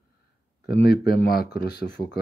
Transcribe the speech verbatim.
că nu-i pe macro să focalizăm.